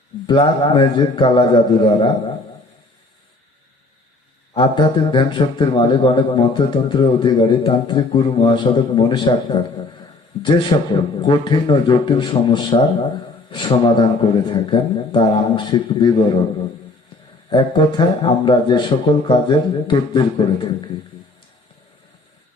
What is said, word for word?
Black magic কালা জাদু দ্বারা আধ্যাত্মিক ধ্যান শক্তির মালিক অনেক মন্ত্রতন্ত্রের অধিকারী তান্ত্রিক গুরু মহাসাধক মনীষী আক্তার যে সকল কঠিন ও জটিল সমস্যার সমাধান করে থাকেন তার আংশিক বিবরণ। এক কথায় আমরা যে সকল কাজের তদবির করে থাকি।